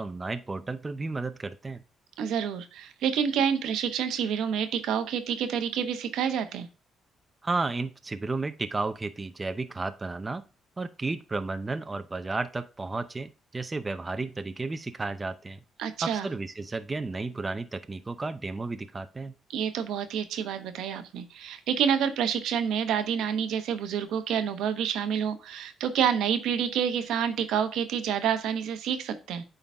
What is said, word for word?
Online portal पर भी मदद करते हैं। ज़रूर। लेकिन क्या इन प्रशिक्षण शिविरों में टिकाऊ खेती के तरीके भी सिखाए जाते हैं? हाँ, इन शिविरों में टिकाऊ खेती, जैविक खाद बनाना और कीट प्रबंधन और बाजार तक पहुँचे जैसे व्यवहारिक तरीके भी सिखाए जाते हैं। अच्छा, अक्सर विशेषज्ञ नई पुरानी तकनीकों का डेमो भी दिखाते हैं। ये तो बहुत ही अच्छी बात बताई आपने। लेकिन अगर प्रशिक्षण में दादी-नानी जैसे बुजुर्गों के अनुभव भी शामिल हों, तो क्या नई पीढ़ी के किसान टिकाऊ खेती ज़्यादा आसानी से सीख सकते हैं?